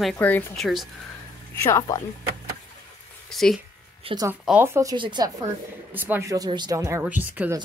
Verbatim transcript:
My aquarium filters shut off button. See? Shuts off all filters except for the sponge filters down there, which is because that's